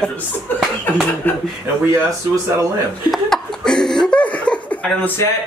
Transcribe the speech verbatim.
And we are Suicidal Lamb. And on the set,